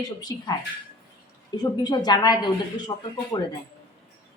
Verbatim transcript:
এসব শিখায়, এসব বিষয় জানায় দেয়, ওদেরকে সতর্ক করে দেয়।